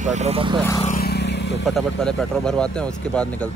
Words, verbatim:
petrol pump है, तो फटाफट पहले पेट्रोल भरवाते हैं, उसके बाद निकलते